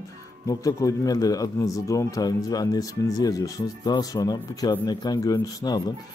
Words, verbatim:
Nokta koyduğum yerlere adınızı, doğum tarihinizi ve anne isminizi yazıyorsunuz. Daha sonra bu kağıdın ekran görüntüsünü alın